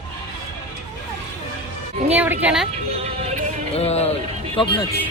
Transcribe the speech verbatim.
ഇനി എവിടേക്കാണ്?